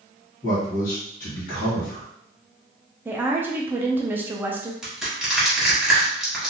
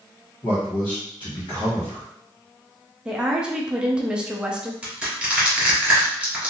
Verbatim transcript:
What was to become of her? They are to be put into Mister Weston.